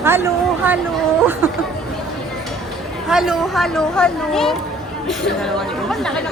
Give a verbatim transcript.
Halo, halo. Halo, halo, halo.